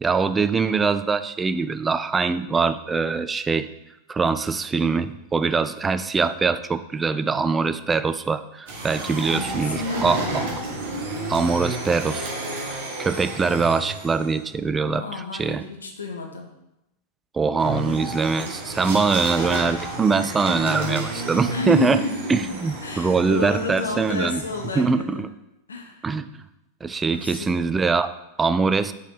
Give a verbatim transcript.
Ya o dediğim biraz daha şey gibi. La Haine var, e, şey Fransız filmi. O biraz her siyah beyaz çok güzel. Bir de Amores Perros var. Belki biliyorsundur. A, A- Amores Perros. Köpekler ve Aşıklar diye çeviriyorlar Aha, Türkçe'ye. hiç duymadım. Oha, onu izlemeyiz. Sen bana öner önerdin, ben sana önermeye başladım. Roller Tam terse mi döndü? orası oldu. Şeyi kesin izle ya. Amores